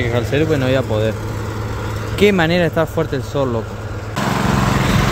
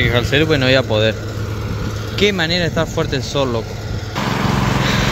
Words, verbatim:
Dejar el celu pues no voy a poder. Qué manera de estar fuerte el sol, loco.